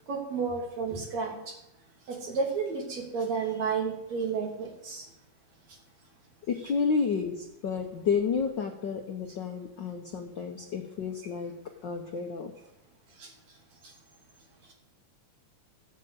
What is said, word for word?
Cook more from scratch. It's definitely cheaper than buying pre-made meals. It really is, but then you factor in the time, and sometimes it feels like a trade off.